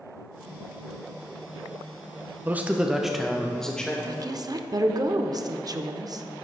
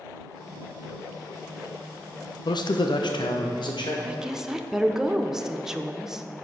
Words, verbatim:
Most of the Dutch town is a check. I guess I'd better go, said Joyce.